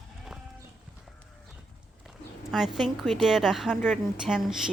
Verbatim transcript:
I think we did one hundred ten sheep.